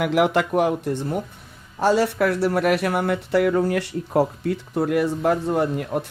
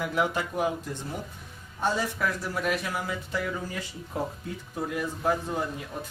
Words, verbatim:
nagle ataku autyzmu, ale w każdym razie mamy tutaj również i kokpit, który jest bardzo ładnie otwarty.